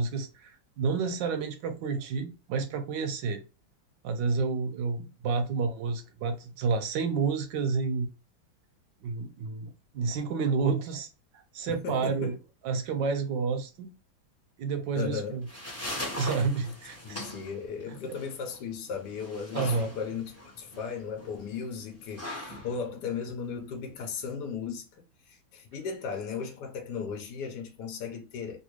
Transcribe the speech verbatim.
músicas não necessariamente para curtir, mas para conhecer. Às vezes eu, eu bato uma música, bato, sei lá, cem músicas em, em, em cinco minutos, separo as que eu mais gosto e depois eu escuto, sabe? Sim, eu, eu também faço isso, sabe? Eu às vezes uhum. fico ali no Spotify, no Apple Music, ou até mesmo no YouTube caçando música. E detalhe, né? Hoje com a tecnologia a gente consegue ter